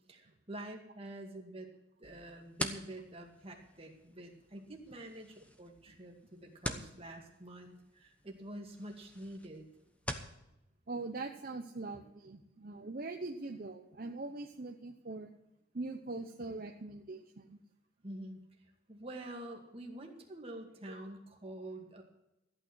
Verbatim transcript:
Life has a bit uh, been a bit of hectic, but I did manage a short trip to the coast last month. It was much needed. Oh, that sounds lovely. Uh, where did you go? I'm always looking for new coastal recommendations. Mhm. Well, we went to a little town called uh,